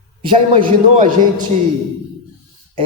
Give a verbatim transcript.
Já imaginou a gente